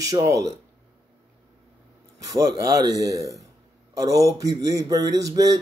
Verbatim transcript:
Charlotte. Fuck out of here. All the old people, you ain't buried this bitch?